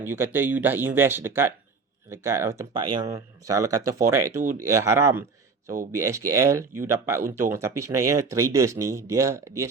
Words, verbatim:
You kata you dah invest dekat dekat tempat yang salah kata forex tu eh, haram. So B H K L you dapat untung, tapi sebenarnya traders ni dia dia